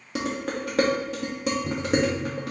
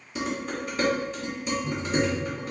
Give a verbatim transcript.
(no speech)